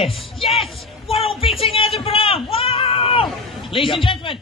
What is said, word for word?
Yes! Yes! World beating Edinburgh! Wow! Ladies yep. and gentlemen.